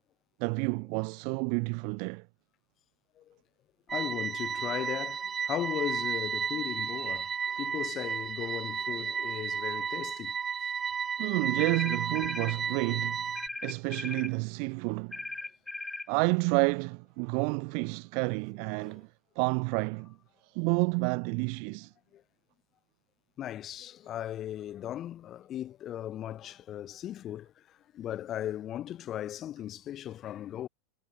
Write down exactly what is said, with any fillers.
The view was so beautiful there. I want to try that. How was uh, the food in Goa? People say Goan food is very tasty. Hmm, yes, the food was great, especially the seafood. I tried gone fish curry and pan fry. Both were delicious. Nice. I don't uh, eat uh, much uh, seafood, but I want to try something special from Goa.